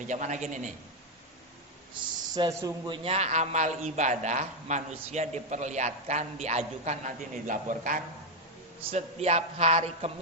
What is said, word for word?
Zaman gini nih. Sesungguhnya amal ibadah manusia diperlihatkan, diajukan, nanti dilaporkan setiap hari Kamis